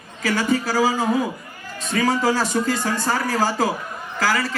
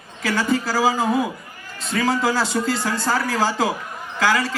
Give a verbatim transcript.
કે નથી કરવાનો હું શ્રીમંતોના સુખી સંસારની વાતો, કારણ કે